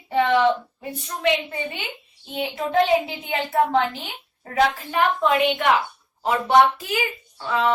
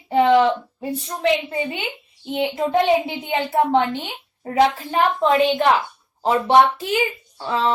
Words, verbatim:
instrument पे भी ये टोटल एनडीटीएल का मनी रखना पड़ेगा और बाकी